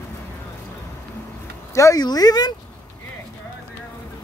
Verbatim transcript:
Yo, you leaving?